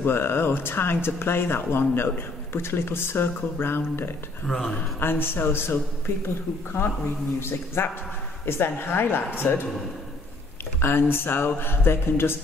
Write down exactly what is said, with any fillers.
were, or trying to play that one note, put a little circle round it. Right. And so, so people who can't read music, that is then highlighted, mm-hmm. and so they can just